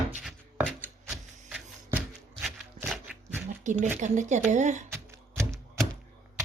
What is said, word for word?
มากินด้วยกันนะจ๊ะเด้อ